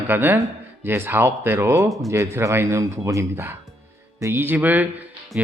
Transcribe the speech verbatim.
가는 이제 사억대로 이제 들어가 있는 부분입니다. 이 집을